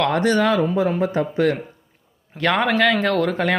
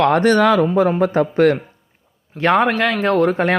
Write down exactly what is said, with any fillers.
அதுதான் ரொம்ப ரொம்ப தப்பு. யாருங்க இங்கே ஒரு கல்யாணம்